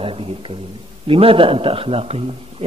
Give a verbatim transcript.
هذه الكلمة. لماذا أنت أخلاقي؟